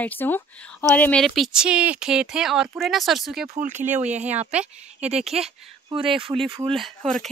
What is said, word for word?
Side से हूँ और ये मेरे पीछे खेत है और पूरे ना सरसों के फूल खिले हुए हैं यहाँ पे। ये देखिए पूरे फूली फूल हो रखे।